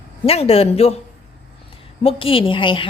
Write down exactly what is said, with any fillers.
ยังเดินอยู่เมื่อกี้นี่ให้ห